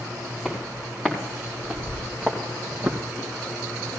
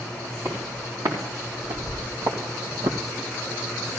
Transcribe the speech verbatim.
(no speech)